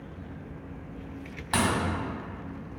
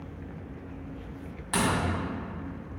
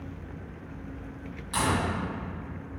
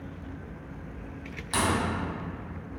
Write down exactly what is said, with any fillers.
(no speech)